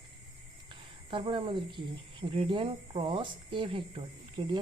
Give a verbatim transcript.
তারপরে আমাদের কি গ্রেডিয়েন্ট ক্রস এ ভেক্টর, গ্রেডিয়েন্ট